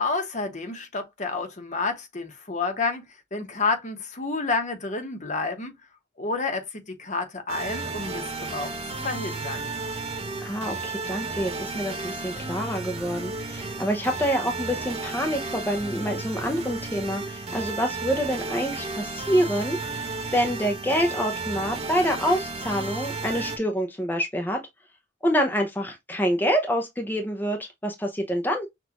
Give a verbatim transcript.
Außerdem stoppt der Automat den Vorgang, wenn Karten zu lange drin bleiben oder er zieht die Karte ein, um Missbrauch zu verhindern. Ah, okay, danke. Jetzt ist mir das ein bisschen klarer geworden. Aber ich habe da ja auch ein bisschen Panik vor beim bei so einem anderen Thema. Also was würde denn eigentlich passieren, wenn der Geldautomat bei der Auszahlung eine Störung zum Beispiel hat und dann einfach kein Geld ausgegeben wird? Was passiert denn dann?